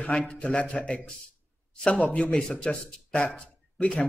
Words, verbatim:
behind the letter X. Some of you may suggest that we can